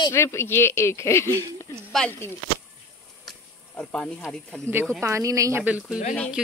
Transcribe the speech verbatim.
सिर्फ ये एक है बाल्टी में, और पानी हारी खाली देखो पानी नहीं है बिल्कुल भी।